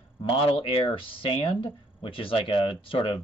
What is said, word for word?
Model Air Sand, which is like a sort of